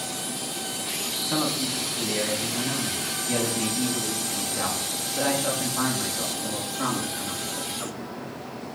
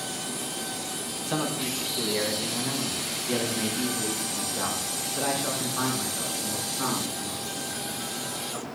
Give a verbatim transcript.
Some of these clear gimana, the other may easily be down, but I felt and find myself the most prominent.